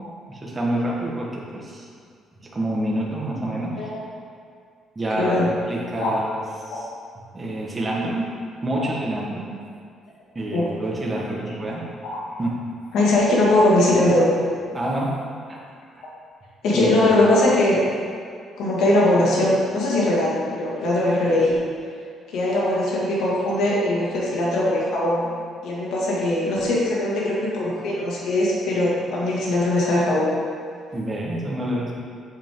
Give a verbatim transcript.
Eso está muy rápido porque pues es como un minuto más o menos. Ya le Claro. aplicas eh, cilantro, mucho cilantro, y todo el cilantro que se pueda. Mm. Ay, ¿sabes que no puedo con mi cilantro? Ah, no. Es que no, lo que Y pasa es que como que hay una población, no sé si es real, pero la otra vez lo leí, que hay una población que confunde el gusto del cilantro con el jabón. Y a mí me pasa que, no sé exactamente, creo que es por mujer, no sé qué es, pero a mí el cilantro me sabe a jabón. ve, eso no lo he visto.